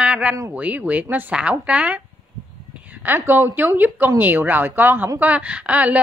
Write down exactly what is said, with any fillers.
ranh quỷ quyệt, nó xảo trá. À, cô chú giúp con nhiều rồi, con không có à, lên